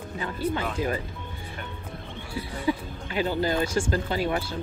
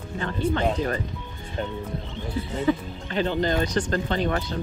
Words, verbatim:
Now he might do it. I don't know. It's just been funny watching him.